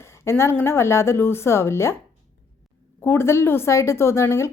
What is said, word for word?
എന്നാൽ ഇങ്ങനെ വല്ലാതെ ലൂസും ആവില്ല. കൂടുതൽ ലൂസായിട്ട് തോന്നുകയാണെങ്കിൽ